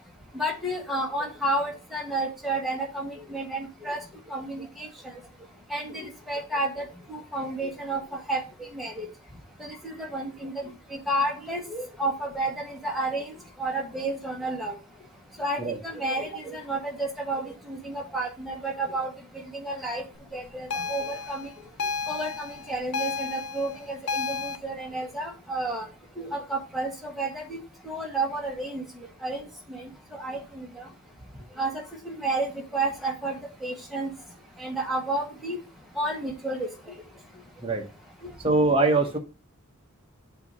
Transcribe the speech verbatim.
but uh, on how it's uh, nurtured and a commitment and trust to communications and the respect are the true foundation of a happy marriage. So this is the one thing that regardless of a whether is a arranged or a based on a love. So I think the Correct. marriage is a not a just about it choosing a partner but about it building a life together and overcoming overcoming challenges and uh, growing as an individual and as a uh, a couple. So whether they through love or arrangement, arrangement. So I think the uh, successful marriage requires effort, the patience, and above the all mutual respect. Right. So I also